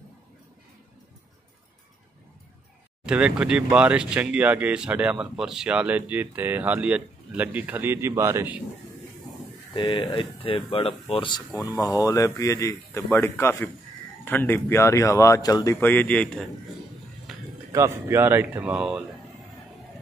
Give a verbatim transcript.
ते वेखो जी बारिश चंगी आ गई साढ़े अमरपुर सियाले जी। ते हाली लगी खली जी बारिश। ते इत्थे बड़ा पुरसकून माहौल है पी जी। ते बड़ी काफ़ी ठंडी प्यारी हवा चलती पई है जी। इत्थे काफ़ी प्यारा इत्थे माहौल है।